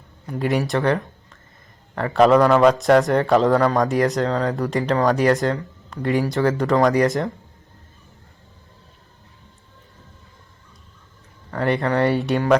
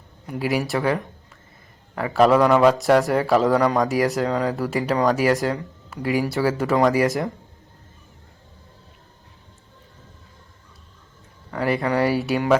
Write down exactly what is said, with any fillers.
Green চোখের। আর কালো দানা বাচ্চা আছে, কালো দানা মাদি আছে, মানে দু তিনটে মাদি আছে। গ্রিন চোখের দুটো মাদি আছে। আর এখানে এই ডিম